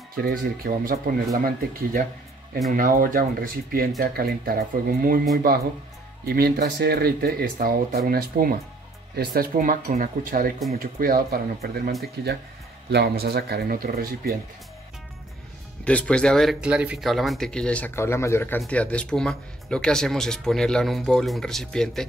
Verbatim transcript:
quiere decir que vamos a poner la mantequilla en una olla, un recipiente a calentar a fuego muy muy bajo, y mientras se derrite esta va a botar una espuma. Esta espuma, con una cuchara y con mucho cuidado para no perder mantequilla, la vamos a sacar en otro recipiente. Después de haber clarificado la mantequilla y sacado la mayor cantidad de espuma, lo que hacemos es ponerla en un bowl o un recipiente